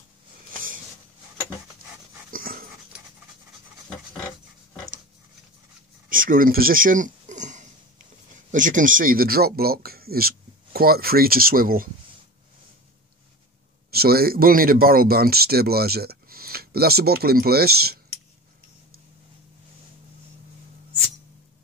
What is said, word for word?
Screw in position. As you can see, the drop block is quite free to swivel, so it will need a barrel band to stabilise it, but that's the bottle in place.